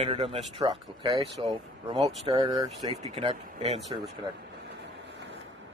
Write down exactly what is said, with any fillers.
entered in this truck. Okay, so remote starter, safety connect, and service connect.